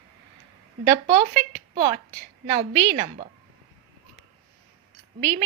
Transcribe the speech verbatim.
The perfect pot. Now B number. B